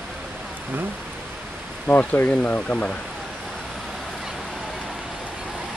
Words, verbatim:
¿No? No, estoy aquí en la cámara.